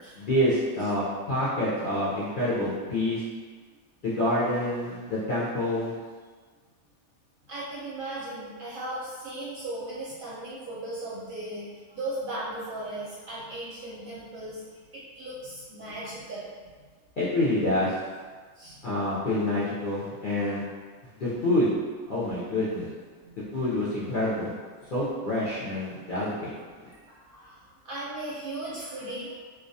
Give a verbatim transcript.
this uh, pocket of incredible peace. The garden, the temple. I can imagine. I have seen so many stunning photos of the those bamboo forests and ancient temples. It looks magical. It really does uh, feel magical. And the food, oh my goodness, the food was incredible. So fresh and delicate. I'm a huge foodie.